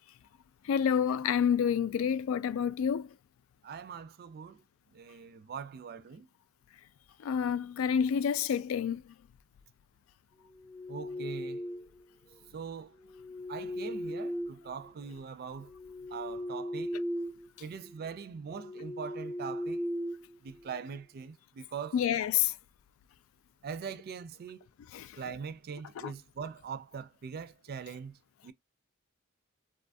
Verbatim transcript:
Hello, I'm doing great. What about you? I am also good. Uh, what you are doing? Uh, currently just sitting. Okay. So I came here to talk to you about our topic. It is very most important topic, the climate change, because Yes. as I can see, climate change is one of the biggest challenge we